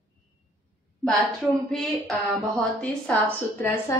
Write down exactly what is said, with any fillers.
bathroom भी बहुत ही साफ सुथरा सा